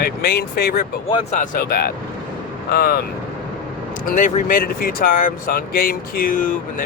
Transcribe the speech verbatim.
my main favorite, but one's not so bad. Um, and they've remade it a few times on GameCube, and they